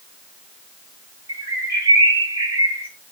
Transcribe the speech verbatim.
(no speech)